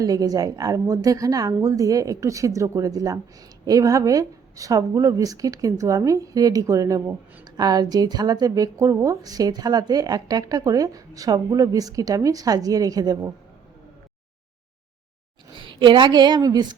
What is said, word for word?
লেগে যায়। আর মধ্যেখানে আঙ্গুল দিয়ে একটু ছিদ্র করে দিলাম। এইভাবে সবগুলো বিস্কিট কিন্তু আমি রেডি করে নেব। আর যেই থালাতে বেক করব সেই থালাতে একটা একটা করে সবগুলো বিস্কিট আমি সাজিয়ে রেখে দেব। এর আগে আমি বিস্কিট